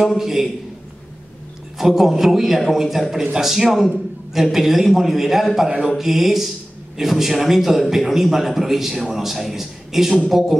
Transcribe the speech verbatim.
que fue construida como interpretación del periodismo liberal para lo que es el funcionamiento del peronismo en la provincia de Buenos Aires. Es un poco